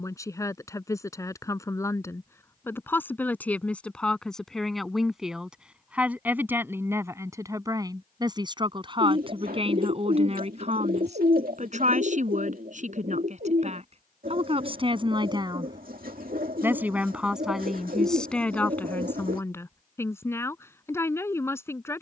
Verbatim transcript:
when she heard that her visitor had come from London, but the possibility of Mister Parker's appearing at Wingfield had evidently never entered her brain. Leslie struggled hard to regain her ordinary calmness, but try as she would, she could not get it back. I will go upstairs and lie down. Leslie ran past Eileen, who stared after her in some wonder. Things now, and I know you must think dreadful